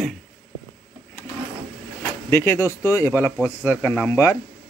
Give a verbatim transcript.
देखिए दोस्तों, ये वाला प्रोसेसर का नंबर